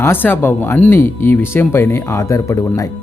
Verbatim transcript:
ఆశాభావం అన్నీ ఈ విషయంపైనే ఆధారపడి ఉన్నాయి.